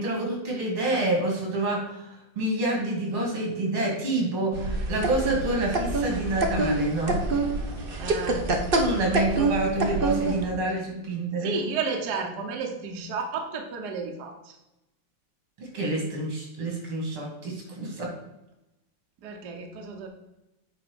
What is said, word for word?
Trovo tutte le idee, posso trova miliardi di cose e di idee, tipo la cosa tua, la fissa di Natale, no? Ah, tu non hai mai trovato le cose di Natale su Sì, Pinterest? io le cerco, me le screenshot e poi me le rifaccio. Perché le, screen- le screenshotti, scusa? Perché? Che cosa... do-